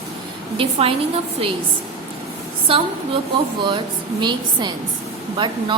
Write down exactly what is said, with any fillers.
Defining a phrase. Some group of words make sense but not